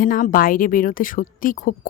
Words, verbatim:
না বাইরে বেরোতে সত্যিই খুব